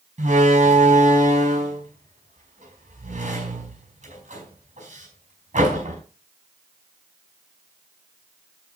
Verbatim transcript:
(no speech)